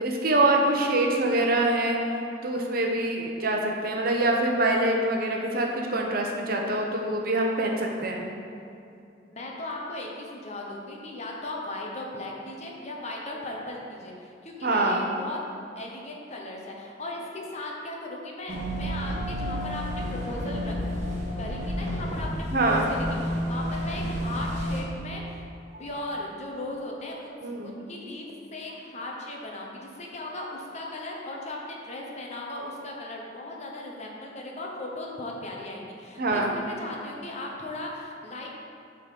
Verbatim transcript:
इसके और कुछ शेड्स वगैरह हैं, तो उसमें भी जा सकते हैं मतलब, या फिर वायलेट वगैरह के साथ कुछ कॉन्ट्रास्ट में चाहता हो तो वो भी हम पहन सकते हैं। मैं तो आपको एक ही सुझाव दूंगी कि या तो आप व्हाइट और ब्लैक लीजिए या व्हाइट और पर्पल लीजिए, क्योंकि ना ये हाँ। बहुत एलिगेंट कलर्स है। और इसके साथ क्या करूंगी मैं मैं आपके जहाँ पर आपने प्रपोजल रख करेंगी ना, जहाँ पर आपने प्रपोज हाँ। करेंगी, वहां पर मैं एक हार्ट शेप में प्योर जो रोज होते हैं उन उनकी लीव्स से एक हार्ट शेप बनाऊंगी, जिससे क्या होगा उसका कलर और जो आपने ड्रेस पहना होगा उसका कलर बहुत ज्यादा रिजेम्बल करेगा और फोटोज बहुत प्यारी आएंगी। तो इसमें मैं हाँ। चाहती हूँ कि आप थोड़ा लाइट